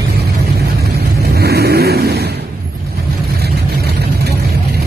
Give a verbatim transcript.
(no speech)